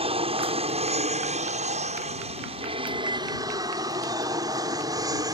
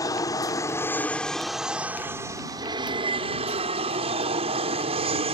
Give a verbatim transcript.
(no speech)